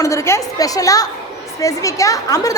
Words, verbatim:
வந்திருக்கேன் ஸ்பெஷலாக ஸ்பெசிஃபிக்காக அமிர்தா